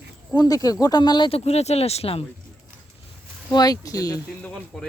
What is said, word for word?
কোন দিকে? গোটা মেলায় তো ঘুরে চলে আসলাম। কয় কি?